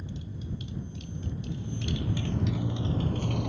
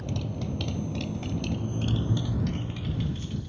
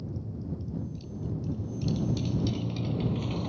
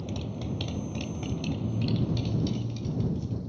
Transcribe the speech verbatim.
(no speech)